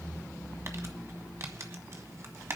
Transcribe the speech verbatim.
(no speech)